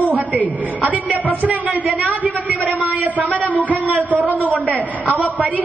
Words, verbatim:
സമൂഹത്തെ അതിന്റെ പ്രശ്നങ്ങൾ ജനാധിപത്യപരമായ സമരമുഖങ്ങൾ തുറന്നുകൊണ്ട് അവ പരി